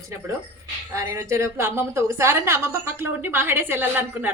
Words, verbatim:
వచ్చినప్పుడు నేను వచ్చే లోపల అమ్మమ్మతో ఒకసారి అమ్మమ్మ పక్కలో ఉండి మా హైడేసి వెళ్ళాలనుకున్నారు.